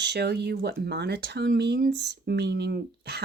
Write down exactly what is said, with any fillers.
show you what monotone means, meaning how